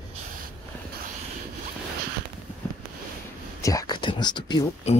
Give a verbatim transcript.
Так, ты наступил